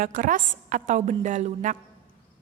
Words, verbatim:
keras atau benda lunak.